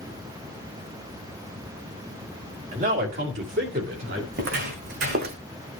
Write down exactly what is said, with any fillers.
And now I come to think of it, I,